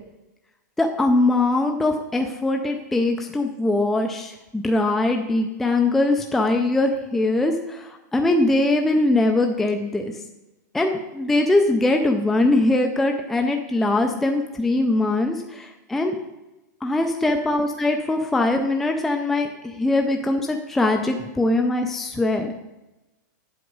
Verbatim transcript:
The amount of effort it takes to wash, dry, detangle, style your hairs, I mean, they will never get this. And they just get one haircut and it lasts them three months. And I step outside for five minutes and my hair becomes a tragic poem, I swear.